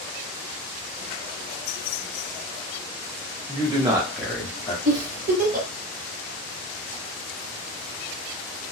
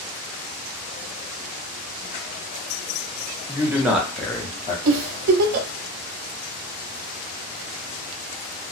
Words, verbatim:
You do not, Carrie.